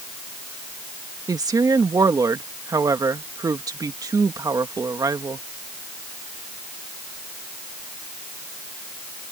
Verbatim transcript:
The Assyrian warlord, however, proved to be too powerful a rival.